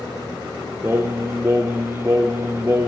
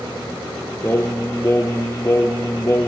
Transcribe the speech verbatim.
Boom, boom, boom, boom.